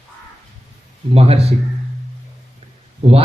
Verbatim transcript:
మహర్షి.